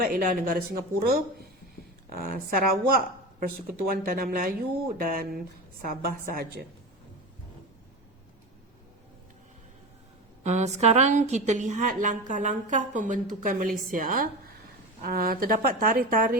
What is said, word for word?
ialah negara Singapura, uh, Sarawak, Persekutuan Tanah Melayu dan Sabah sahaja. Uh, sekarang kita lihat langkah-langkah pembentukan Malaysia. Uh, terdapat tarikh-tarikh